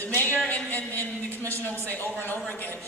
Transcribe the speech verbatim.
The mayor and, and, and the commissioner will say over and over again,